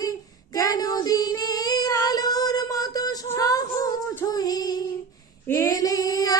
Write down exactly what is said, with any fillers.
কেন দিনের আলোর মতো সহজ হয়ে এলে